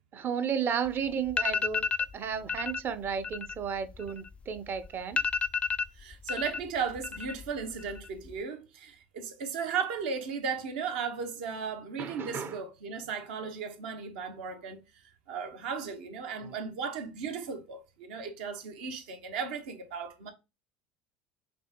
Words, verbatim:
Only love reading. I don't have hands on writing, so I don't think I can. So let me tell this beautiful incident with you. It's, it's so happened lately that you know I was uh, reading this book, you know, Psychology of Money by Morgan uh, Housel, you know, and and what a beautiful book. You know, it tells you each thing and everything about money